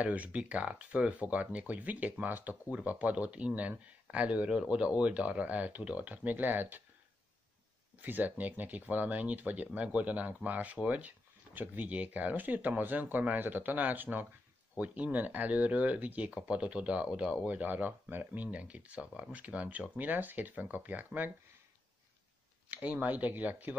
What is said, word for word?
erős bikát fölfogadnék, hogy vigyék már azt a kurva padot innen előről oda oldalra el, tudod. Hát még lehet fizetnék nekik valamennyit, vagy megoldanánk máshogy, csak vigyék el. Most írtam az önkormányzat a tanácsnak, hogy innen előről vigyék a padot oda, oda oldalra, mert mindenkit zavar. Most kíváncsiak, mi lesz, hétfőn kapják meg. Én már idegileg kíváncsi